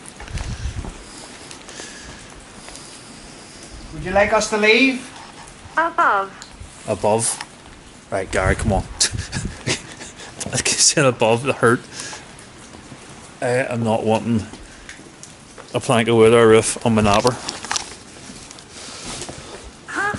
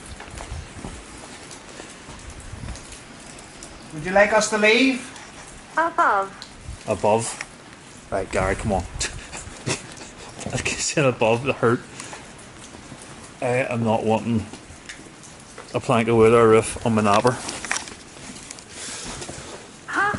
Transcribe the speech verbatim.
Would you like us to leave? Above. Above? Right, Gary, come on. I said above, the hurt. I am not wanting a plank of wood or a roof on my nabber.